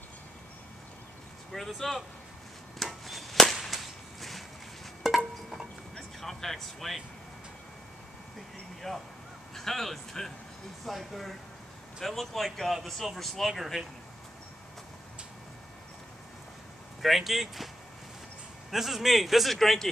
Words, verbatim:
Square this up. Nice compact swing. I think it ate me up. That was the inside third. That looked like uh, the Silver Slugger hitting. Granky? This is me. This is Granky.